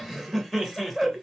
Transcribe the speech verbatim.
(no speech)